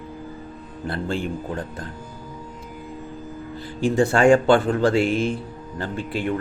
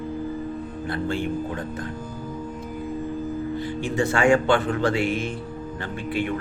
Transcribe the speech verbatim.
நன்மையும் கூடத்தான். இந்த சாயப்பா சொல்வதை நம்பிக்கையுள்ள